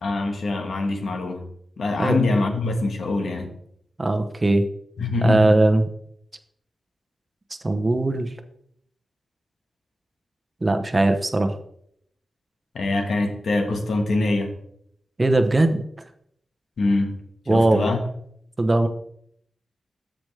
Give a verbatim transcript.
انا مش ما عنديش معلومة، بقى عندي معلومة بس مش هقول يعني. آه أوكي. آم، اسطنبول. لا مش عارف صراحة. هي كانت قسطنطينية. إيه ده بجد؟ امم شفت واو. بقى. صدق.